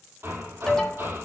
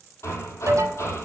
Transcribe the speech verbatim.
(no speech)